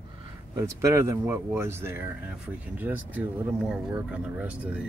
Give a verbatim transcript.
but it's better than what was there. And if we can just do a little more work on the rest of these.